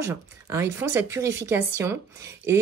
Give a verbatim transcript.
hein, ils font cette purification et